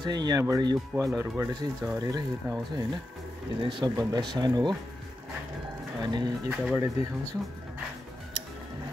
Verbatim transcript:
चाहिँ यहाँबाट यो पालहरुबाट चाहिँ झरेर यता आउँछ हैन। यो चाहिँ सबभन्दा सानो हो अनि यताबाट देखाउँछु।